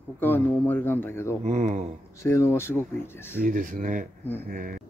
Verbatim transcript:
他はノーマルなんだけど、うん、性能はすごくいいです。いいですね。うん、えー